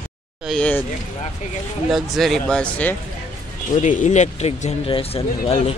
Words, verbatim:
तो ये luxury bus है पूरी इलेक्ट्रिक जनरेशन वाली।